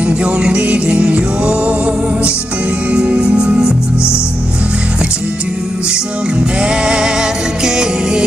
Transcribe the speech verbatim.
You're needing your space to do some navigating.